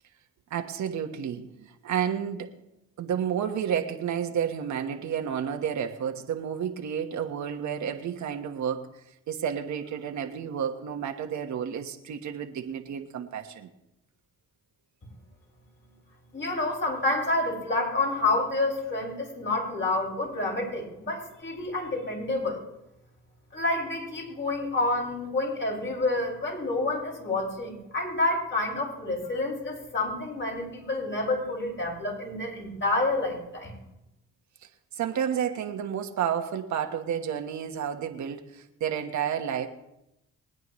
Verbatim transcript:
Absolutely. And the more we recognize their humanity and honor their efforts, the more we create a world where every kind of work is celebrated and every work, no matter their role, is treated with dignity and compassion. You know, sometimes I reflect on how their strength is not loud or dramatic, but steady and dependable. Like they keep going on, going everywhere when no one is watching. And that kind of resilience is something many people never truly develop in their entire lifetime. Sometimes I think the most powerful part of their journey is how they build their entire life